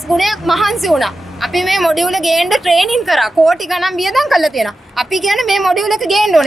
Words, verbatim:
ගුණයක් මහන්සි වුණා. අපි මේ මොඩියුල ගේන්න ට්‍රේනින් කරා. කෝටි ගණන් වියදම් කරලා තියෙනවා. අපි කියන්නේ මේ මොඩියුල එක ගේන්න ඕනේ.